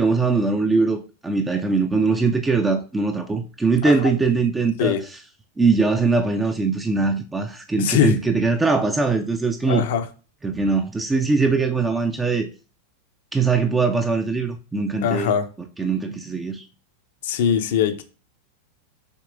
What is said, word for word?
vamos a abandonar un libro a mitad de camino, cuando uno siente que de verdad no lo atrapó, que uno intenta, Ajá. intenta, intenta, Sí, y ya vas en la página doscientos y nada, ¿qué pasa? Que, que, te, sí, que te atrapa, ¿sabes? Entonces es como, ajá, creo que no. Entonces sí, siempre queda como esa mancha de, ¿quién sabe qué pudo haber pasado en este libro? Nunca enteré, ajá. porque nunca quise seguir. Sí, sí, hay que